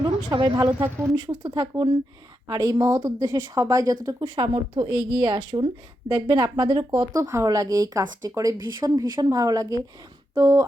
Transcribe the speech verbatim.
সবাই ভালো থাকুন, সুস্থ থাকুন, আর এই মহৎ উদ্দেশ্যে সবাই যতটুকু সামর্থ্য এগিয়ে আসুন। দেখবেন আপনাদেরও কত ভালো লাগে এই কাজটি করে, ভীষণ ভীষণ ভালো লাগে। তো